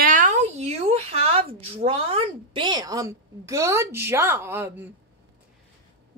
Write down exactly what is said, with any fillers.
Now you have drawn Bam. Good job.